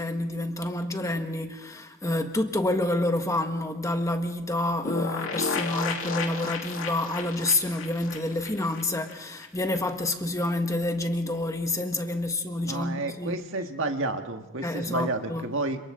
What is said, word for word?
diventano maggiorenni, eh, tutto quello che loro fanno, dalla vita eh, personale a quella lavorativa alla gestione ovviamente delle finanze, viene fatto esclusivamente dai genitori, senza che nessuno, diciamo No, eh, così, questo è sbagliato, questo eh, è sbagliato perché esatto, poi